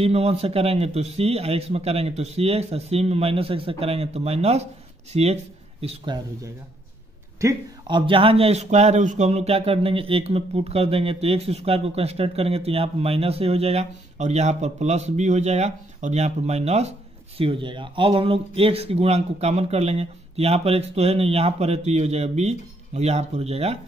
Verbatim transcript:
सी में वन से करेंगे तो सी, एक्स में करेंगे तो सी एक्स, और सी में माइनस एक्स से करेंगे तो माइनस सी एक्स स्क्वायर हो जाएगा। ठीक, अब जहां जहां स्क्वायर है उसको हम लोग क्या कर देंगे, एक में पुट कर देंगे, तो एक्स स्क्वायर को कंस्ट्रक्ट करेंगे तो यहाँ पर माइनस ए हो जाएगा, और यहाँ पर प्लस बी हो जाएगा, और यहाँ पर माइनस सी हो जाएगा। अब हम लोग एक्स के गुणांक को कॉमन कर लेंगे, तो यहाँ पर एक्स तो है नहीं, यहाँ पर है तो ये हो जाएगा बी, और यहाँ पर हो जाएगा